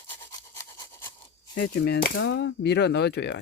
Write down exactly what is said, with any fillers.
해주면서 밀어 넣어줘요.